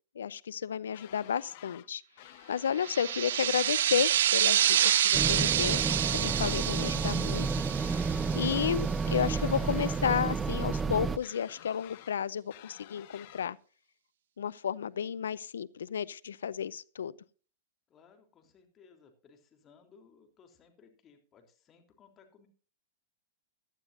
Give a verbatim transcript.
Eu acho que isso vai me ajudar bastante. Mas olha só, eu queria te agradecer pelas dicas que você me deu, principalmente meditação. E eu acho que eu vou começar assim aos poucos e acho que a longo prazo eu vou conseguir encontrar uma forma bem mais simples, né, de de fazer isso tudo. Claro, com certeza. Precisando, eu tô sempre aqui. Pode sempre contar comigo.